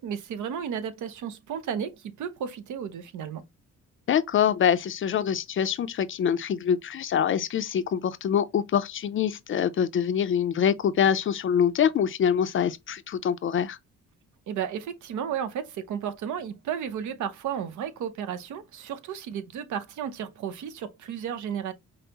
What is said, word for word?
Mais c'est vraiment une adaptation spontanée qui peut profiter aux deux finalement. D'accord, bah, c'est ce genre de situation, tu vois, qui m'intrigue le plus. Alors, est-ce que ces comportements opportunistes, heu, peuvent devenir une vraie coopération sur le long terme ou finalement ça reste plutôt temporaire? Et ben effectivement, ouais, en fait, ces comportements, ils peuvent évoluer parfois en vraie coopération, surtout si les deux parties en tirent profit sur plusieurs générations.